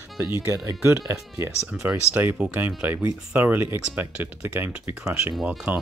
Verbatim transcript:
that you get a good F P S and very stable gameplay. We thoroughly expected the game to be crashing while casting.